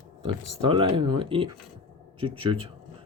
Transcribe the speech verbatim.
Так, вставляємо і чуть-чуть